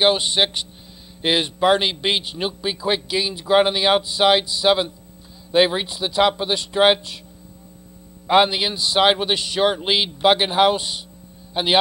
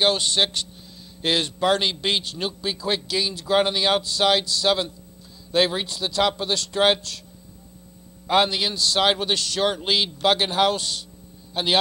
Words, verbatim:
go. Sixth is Barney Beach. Nuke Be Quick gains ground on the outside. Seventh. They've reached the top of the stretch. On the inside with a short lead, Buggin' House. And the